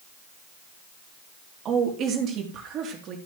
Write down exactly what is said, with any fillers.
Oh, isn't he perfectly